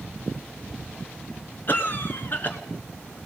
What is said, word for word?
(no speech)